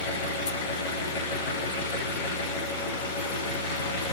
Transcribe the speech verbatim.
(no speech)